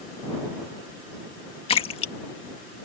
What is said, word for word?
(no speech)